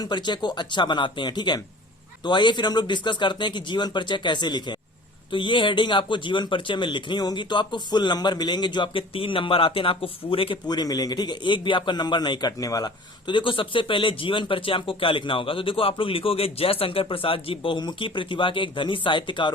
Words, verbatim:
परिचय को अच्छा बनाते हैं। ठीक है, तो आइए फिर हम लोग डिस्कस करते हैं कि जीवन परिचय कैसे लिखें। तो ये हेडिंग आपको जीवन परिचय में लिखनी होगी, तो आपको फुल नंबर मिलेंगे। जो आपके तीन नंबर आते हैं ना, आपको पूरे के पूरे मिलेंगे। ठीक है, एक भी आपका नंबर नहीं कटने वाला। तो देखो, सबसे पहले जीवन परिचय आपको क्या लिखना होगा। तो देखो, आप लोग लिखोगे जयशंकर प्रसाद जी बहुमुखी प्रतिभा के एक धनी साहित्यकार